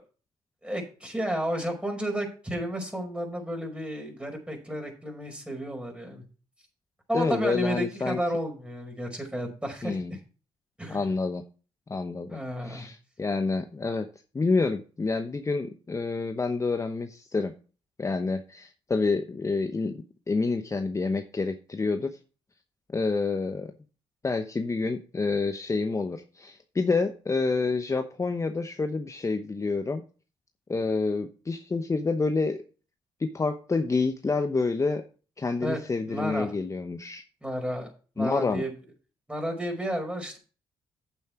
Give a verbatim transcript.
Ek ya, o Japonca'da kelime sonlarına böyle bir garip ekler eklemeyi seviyorlar yani. Ama Değil mi? tabii Böyle hani animedeki kadar sanki. olmuyor yani gerçek hayatta. Hmm, anladım. Anladım. Ee, Yani evet. Bilmiyorum. Yani bir gün e, ben de öğrenmek isterim. Yani tabii e, il- eminim ki hani bir emek gerektiriyordur. Ee, Belki bir gün e, şeyim olur. Bir de e, Japonya'da şöyle bir şey biliyorum. Ee, Bir şehirde böyle bir parkta geyikler böyle kendini evet, sevdirmeye Nara. geliyormuş. Nara. Nara Nara. diye Nara diye bir yer var işte.